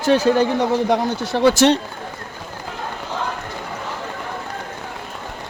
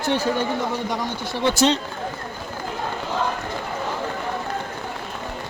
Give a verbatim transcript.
সেটাই কিন্তু আপনাদের দেখানোর চেষ্টা করছি।